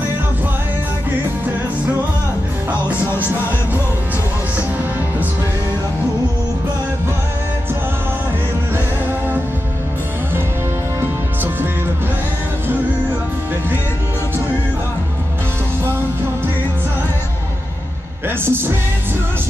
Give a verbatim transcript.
Feuer gibt es nur austauschbare Fotos. Das Bilderbuch bleibt weiterhin leer. So viele Pläne früher, wir reden nur drüber. Doch wann kommt die Zeit? Es ist viel zu spät.